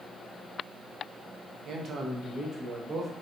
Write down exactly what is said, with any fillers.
anton and Dimitri are both